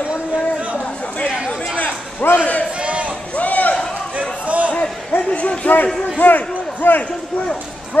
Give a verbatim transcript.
Run it! Run! Hey, this way, Drake, Drake, Drake!